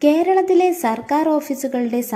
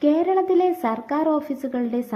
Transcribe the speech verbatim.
കേരളത്തിലെ സർക്കാർ ഓഫീസുകളുടെ